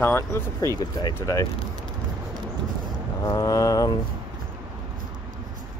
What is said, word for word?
can't. It was a pretty good day today. Um,